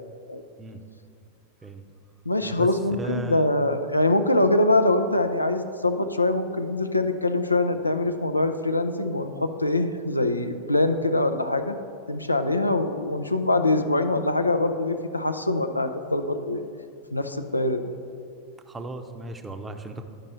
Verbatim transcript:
إمم، فهمت. ماشي خلاص بس ممكن آآ آه، يعني ممكن لو كده بقى، لو انت يعني عايز تظبط شويه، ممكن ننزل كده نتكلم شويه تعمل ايه في موضوع الفريلانسنج، ونحط ايه زي بلان كده ولا حاجه تمشي عليها، ونشوف بعد اسبوعين ولا حاجه برضه ايه، في تحسن ولا هنفضل برضه ايه في نفس الدايره دي. خلاص ماشي والله، عشان أنت